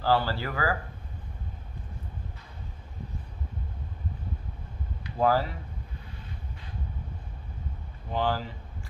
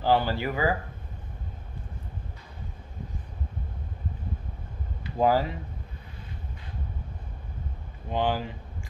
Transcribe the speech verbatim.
I'll maneuver. One, one,